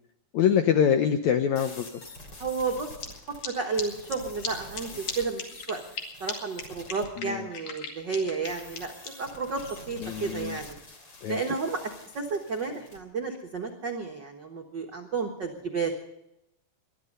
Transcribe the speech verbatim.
قولي لنا كده إيه اللي بتعمليه معاهم بالضبط؟ هو بُص، بحُكم بقى الشغل بقى عندي وكده ما فيش وقت بصراحة للخروجات إمم. يعني اللي هي يعني لأ، بتبقى خروجات بسيطة كده إمم، يعني، لإن فهمتِك. هم أس أساسًا كمان إحنا عندنا التزامات تانية، يعني هم بيبقى عندهم تدريبات